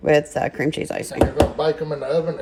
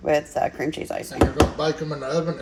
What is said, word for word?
with uh, cream cheese ice cream. And you're going to bake them in the oven